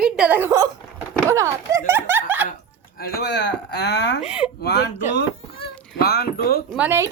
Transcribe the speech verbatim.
পিঠটা দেখো ওর হাতে ওয়ান টু ওয়ান টু মানে